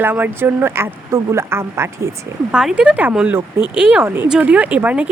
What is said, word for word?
আমার জন্য এতগুলো আম পাঠিয়েছে। বাড়িতে তো তেমন লোক নেই, এই অনেক। যদিও এবার নাকি